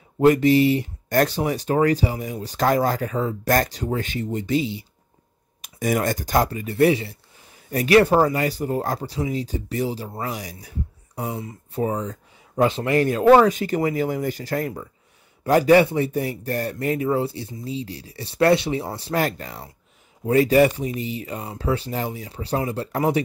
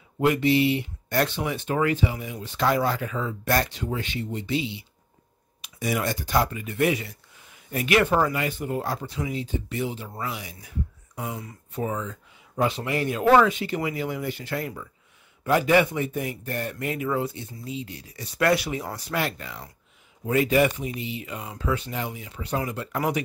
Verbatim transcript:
would be excellent storytelling, would skyrocket her back to where she would be, you know, at the top of the division, and give her a nice little opportunity to build a run um, for WrestleMania, or she can win the Elimination Chamber. But I definitely think that Mandy Rose is needed, especially on SmackDown, where they definitely need um, personality and persona. But I don't think